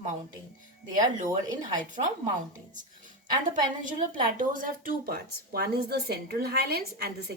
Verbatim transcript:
mountain. They are lower in height from mountains. And the peninsular plateaus have two parts. One is the central highlands and the second